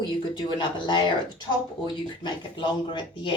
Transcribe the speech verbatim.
You could do another layer at the top, or you could make it longer at the end.